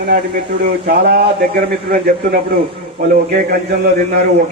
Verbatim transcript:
నాటి మిత్రుడు చాలా దగ్గర మిత్రుడు అని చెప్తున్నప్పుడు వాళ్ళు ఒకే కంచంలో తిన్నారు.